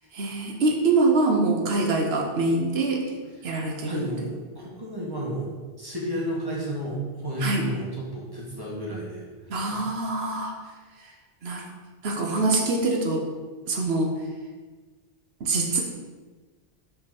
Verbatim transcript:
ええ、い今はもう海外がメインでやられてはい、もるって。う国内はあの、知り合いの会社の翻はい。訳とかもちょっと手伝うぐらいで、ああ、なるほど。なんかお話聞いてると、その、実